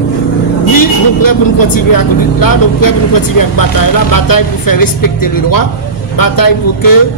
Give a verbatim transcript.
Oui, nous prêts pour nous continuer à conduire là, nous prêts pour nous continuer à bataille là, bataille pour faire respecter le droit, bataille pour que